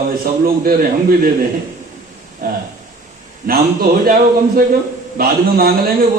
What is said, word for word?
सब लोग दे रहे हम भी दे दें, नाम तो हो जाएगा कम से कम, बाद में मांग लेंगे।